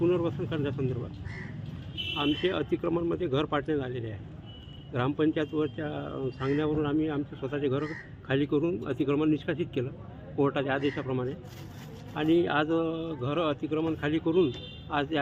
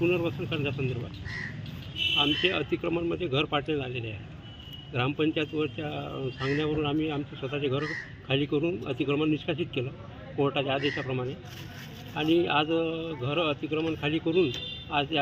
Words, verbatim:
पुनर्वसन करण्यासंदर्भात आमचे अतिक्रमणमध्ये घर पाडण्यात आलेले आहे. ग्रामपंचायतवरच्या सांगण्यावरून आम्ही आमचे स्वतःचे घर खाली करून अतिक्रमण निष्कासित केलं कोर्टाच्या आदेशाप्रमाणे. आणि आज घर अतिक्रमण खाली करून आज